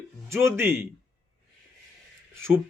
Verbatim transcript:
যদি